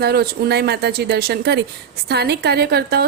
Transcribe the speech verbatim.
રોજ ઉનાઈ માતાજી દર્શન કરી સ્થાનિક કાર્યકર્તાઓ